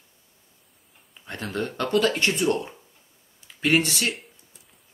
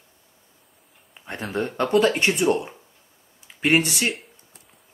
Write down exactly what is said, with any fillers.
Aydındır? Və bu da iki cür olur. Birincisi,